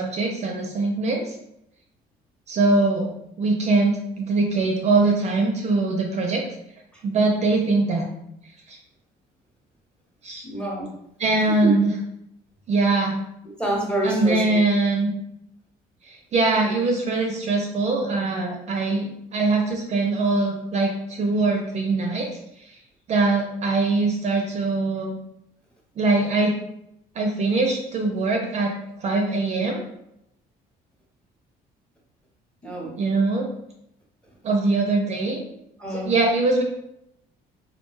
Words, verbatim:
subjects and assignments, so we can't dedicate all the time to the project, but they think that. Wow. And yeah, it sounds very and stressful. Then yeah, it was really stressful. Uh, I I have to spend all like two or three nights that I start to like I I finish to work at five a m, Oh, you know, of the other day. So, oh, yeah, it was